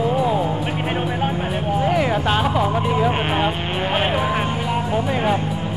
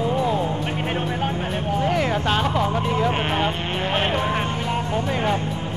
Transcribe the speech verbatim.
โอ้ไม่มีใครโดนไนลอนเหมือนเลยวอนี่อาจารย์เขาบอกมาดีครับเป็นไงครับผมเองครับ